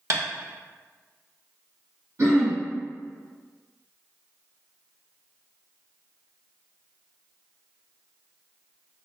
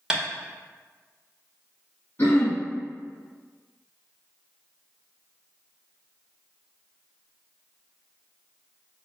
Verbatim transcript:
(no speech)